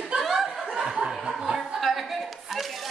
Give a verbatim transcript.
More parts.